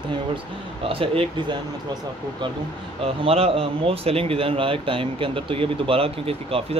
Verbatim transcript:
अच्छा एक डिज़ाइन मैं थोड़ा सा आपको कर दूं, हमारा मोस्ट सेलिंग डिज़ाइन रहा है एक टाइम के अंदर, तो ये भी दोबारा क्योंकि इसकी काफ़ी